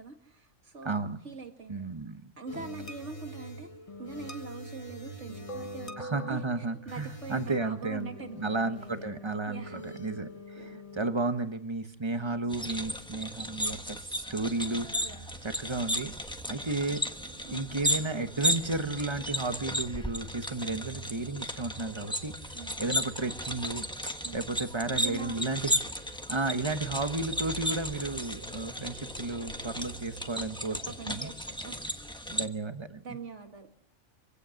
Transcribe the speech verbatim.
కదా, so heal అయిపోయింది. ఇంకా నాకు ఏమనుకుంటానంటే ఇంకా నేను లవ్ చేయలేదు, ఫ్రెండ్షిప్ వరకే వచ్చింది, అంతే అంతే అంతే అలా అనుకోవటమే అలా అనుకోవటమే నిజమే. చాలా బాగుందండి మీ స్నేహాలు, మీ స్నేహం యొక్క స్టోరీలు చక్కగా ఉంది. అయితే ఇంకేదైనా అడ్వెంచర్ లాంటి హాబీలు మీరు చేసుకుని, మీరు ఎందుకంటే ట్రైనింగ్ ఇష్టం అంటున్నారు కాబట్టి ఏదైనా ఒక ట్రెక్కింగ్ లేకపోతే పారాగ్లైడింగ్ ఇలాంటి ఇలాంటి హాబీలతోటి కూడా మీరు ఫ్రెండ్షిప్లు త్వరలో చేసుకోవాలని కోరుకుంటున్నాను. ధన్యవాదాలు. ధన్యవాదాలు.